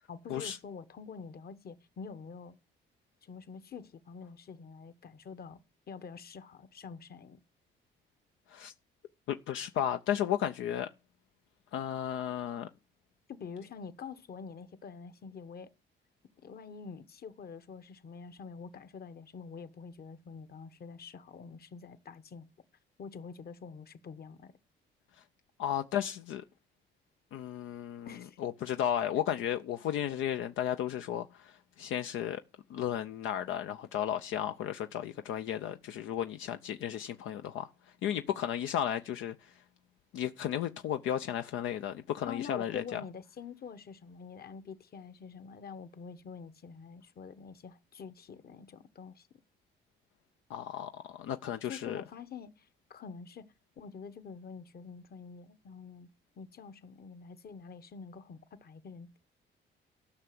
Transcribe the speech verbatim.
而不是说我通过你了解你有没有什么什么具体方面的事情来感受到要不要示好，善不善意。不不是吧？但是我感觉，嗯、呃，就比如像你告诉我你那些个人的信息，我也万一语气或者说是什么样上面我感受到一点什么，我也不会觉得说你刚刚是在示好，我们是在搭近乎，我只会觉得说我们是不一样的人。啊，但是，嗯，我不知道哎，我感觉我附近认识这些人，大家都是说，先是论哪儿的，然后找老乡，或者说找一个专业的，就是如果你想结认识新朋友的话，因为你不可能一上来就是，你肯定会通过标签来分类的，你不可能哦，一上那我会来人家。问你的星座是什么，你的 M B T I 是什么，但我不会去问你其他人说的那些很具体的那种东西。哦，那可能就就是我是发现可能是，我觉得就比如说你学什么专业，然后呢，你叫什么，你来自于哪里，是能够很快把一个人